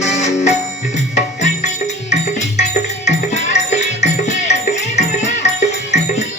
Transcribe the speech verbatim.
(no speech)